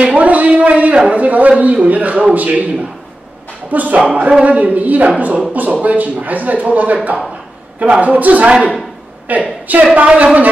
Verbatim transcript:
美国就是因为伊朗的这个二零一五年的核武协议嘛，不爽嘛，认为说你你伊朗不守不守规矩嘛，还是在偷偷在搞嘛，对吧？说制裁你，哎，现在八月份才